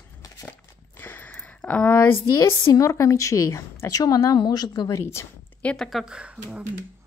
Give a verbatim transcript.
Здесь семерка мечей. О чем она может говорить? Это как